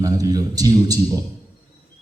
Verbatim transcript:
လာပြီးတော့ T O T ပေါ့